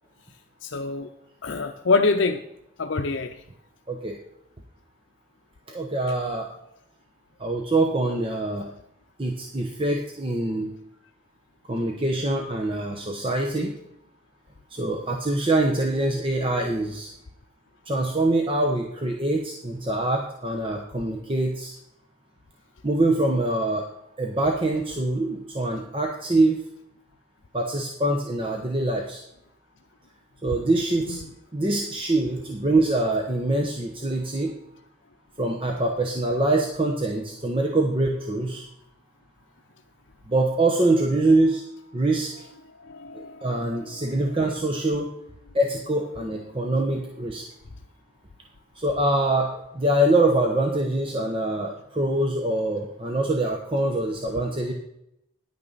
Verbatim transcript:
So, what do you think about A I? Okay. Okay. Uh, I will talk on uh, its effect in communication and uh, society. So, artificial intelligence (A I) is transforming how we create, interact, and uh, communicate, moving from uh, a back-end tool to an active participant in our daily lives. So, this shift, this shift brings uh, immense utility from hyper-personalized content to medical breakthroughs, but also introduces risk and significant social, ethical, and economic risk. So uh, there are a lot of advantages and uh, pros, or and also there are cons or disadvantages